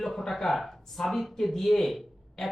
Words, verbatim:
লক্ষ টাকা সাবিতকে দিয়ে